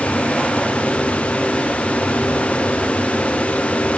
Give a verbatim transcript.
(no speech)